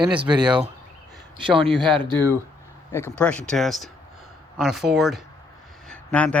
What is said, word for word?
In this video, showing you how to do a compression test on a Ford nine thousand